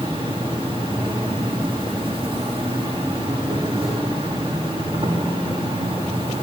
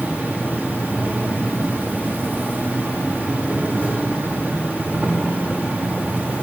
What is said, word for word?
(no speech)